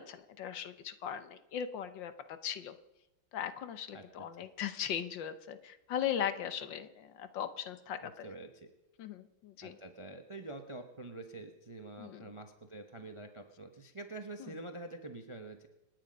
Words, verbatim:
আচ্ছা, এটার আসলে কিছু করার নেই। এরকম আরকি ব্যাপারটা ছিল। তো এখন আসলে কিন্তু আচ্ছা, আচ্ছা। অনেকটা চেঞ্জ হয়েছে। ভালোই লাগে আসলে এ এত অপশনস থাকাতে। বুঝতে পেরেছি। হু, হু, জি। আচ্ছা, আচ্ছা। তো এই যত অপশন রয়েছে সিনেমা হুম, আপনার মাঝপথে থামিয়ে দেওয়ার একটা অপশন আছে। সেক্ষেত্রে আসলে হুম। সিনেমা দেখার যে একটা বিষয় রয়েছে